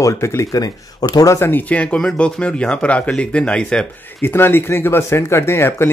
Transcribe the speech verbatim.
All पे click करें और थोड़ा सा नीचे है कमेंट बॉक्स में और यहाँ पर आकर लिख दें नाइस ऐप। इतना लिखने के बाद सेंड कर दें। ऐप का